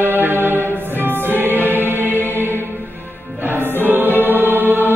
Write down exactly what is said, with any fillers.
and sing.